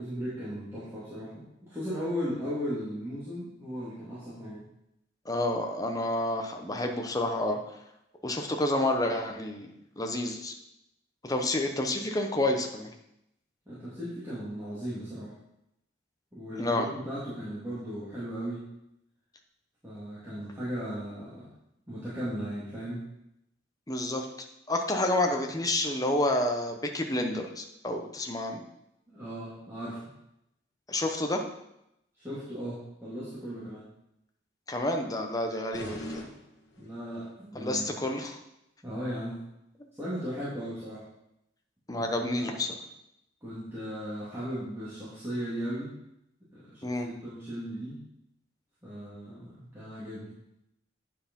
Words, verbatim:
بريزون بريك كان تحفة بصراحة، خصوصا أول أول موسم هو اللي كان أحسن حاجة. اه انا ح- بحبه بصراحة، اه وشفته كذا مرة يعني، لذيذ. وتمثيل التمثيل فيه كان كويس كمان. التمثيل فيه كان عظيم بصراحة، والأدوار اه بتاعته كانت برضه حلوة أوي، فكان حاجة متكاملة يعني، فاهم. بالظبط. اكتر حاجة ما عجبتنيش اللي هو بيكي بلندرز، او تسمع عنه؟ اه عارفه. شفته ده؟ شفته، اه خلصت كله كمان. كمان ده، لا دي غريبة دي كده. لا لا خلصت يعني. كله. اه يا عم، بس أنا كنت بحبه أوي بصراحة. ما كنت عجبنيش بصراحة. كنت آه، حابب الشخصية دي أوي، شخصية مم. توم شيلبي دي، فكان عاجبني.